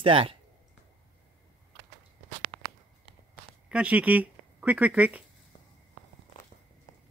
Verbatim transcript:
that? Come on, Cheeky. Quick, quick, quick.